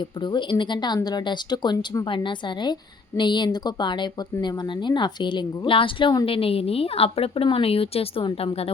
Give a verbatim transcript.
ఇప్పుడు ఎందుకంటే అందులో డస్ట్ కొంచెం పడినా సరే నెయ్యి ఎందుకో పాడైపోతుందేమోనని నా ఫీలింగ్. లాస్ట్లో ఉండే నెయ్యిని అప్పుడప్పుడు మనం యూజ్ చేస్తూ ఉంటాం కదా,